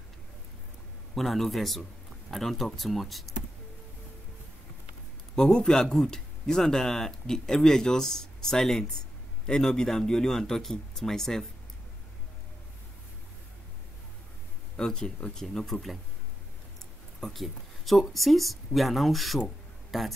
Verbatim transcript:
When I no vessel, I don't talk too much. But hope you are good. This one the the everywhere just silent. Let not be that I'm the only one talking to myself. Okay, okay, no problem. Okay, so since we are now sure that